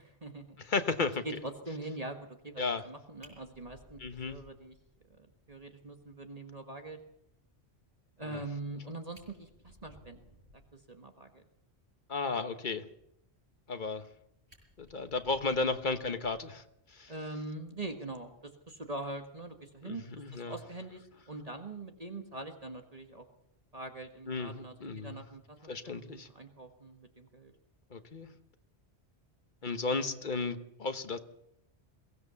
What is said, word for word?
Ich gehe trotzdem hin, ja gut, okay, was willst du Ja. machen, ne? Also, die meisten Mhm. Friseure, die ich, äh, theoretisch nutzen würde, nehmen nur Bargeld. Mhm. Ähm, und ansonsten gehe ich Plasma spenden. Da kriegst du immer Bargeld. Ah, okay. Aber da da braucht man dann auch dann keine Karte. Ähm, ne, genau. Das kriegst du da halt, ne, du gehst da hin, kriegst Mhm, das ja. ausgehändigt und dann mit dem zahle ich dann natürlich auch Bargeld im Laden. Mhm, Also, ich gehe dann mhm. nach dem Plasmaspenden Verständlich. einkaufen mit dem Geld. Okay. Und sonst, ähm, brauchst du da